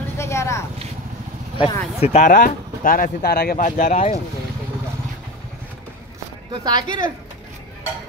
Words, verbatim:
जा रहा सितारा तारा सितारा के पास जा रहा है तो साकिर